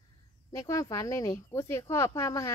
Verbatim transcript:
ในความฝันเลยนี่กูสิครอบพามาหา